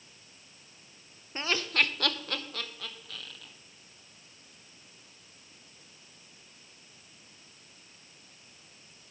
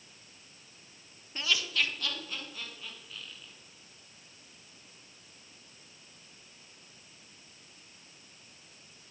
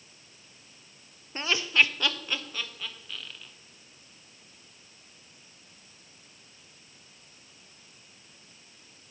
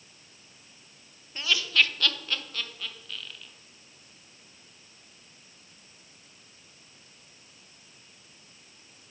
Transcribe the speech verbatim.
(no speech)